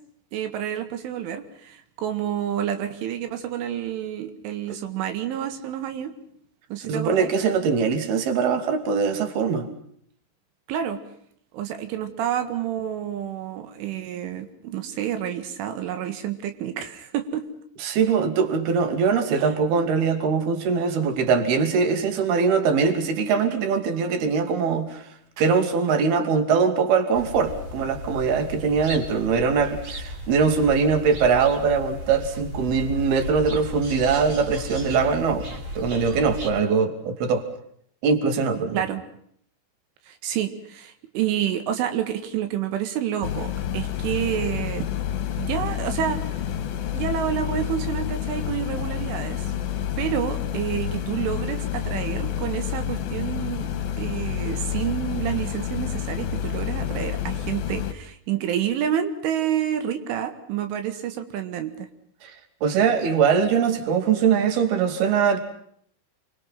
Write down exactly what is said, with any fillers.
eh, para ir al espacio y volver, como la tragedia que pasó con el, el submarino hace unos años. No sé si Se te supone acuerdas. que ese no tenía licencia para bajar, pues de esa forma. Claro, o sea, y que no estaba como, eh, no sé, revisado, la revisión técnica. Sí, po, tú- pero yo no sé tampoco en realidad cómo funciona eso, porque también ese, ese submarino, también específicamente tengo entendido que tenía como, que era un submarino apuntado un poco al confort, como las comodidades que tenía dentro. No era una, no era un submarino preparado para aguantar cinco mil metros de profundidad la presión del agua, no. Tengo entendido que no, fue algo, explotó. Implosionó, perdón. Claro, sí. Y, o sea, lo que, es que lo que me parece loco es que ya, o sea, ya la ola puede funcionar, ¿cachai? Con irregularidades, pero eh, que tú logres atraer con esa cuestión eh, sin las licencias necesarias, que tú logres atraer a gente increíblemente rica, me parece sorprendente. O sea, igual yo no sé cómo funciona eso, pero suena